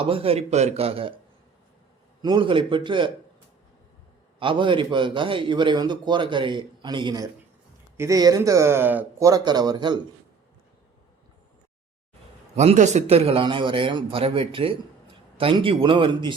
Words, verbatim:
அபகரிப்பதற்காக, நூல்களை பெற்று அபகரிப்பதற்காக இவரை வந்து கோரக்கரை அணுகினர். இதை அறிந்த கோரக்கர் அவர்கள் வந்த சித்தர்கள் அனைவரையும் வரவேற்று தங்கி உணவருந்தி